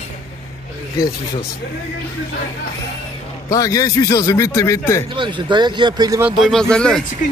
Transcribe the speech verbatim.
Geçmiş olsun. Tamam geçmiş olsun, bitti bitti. Dayak yiyen pehlivan doymaz derler.